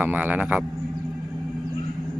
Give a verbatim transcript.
มาแล้วนะครับ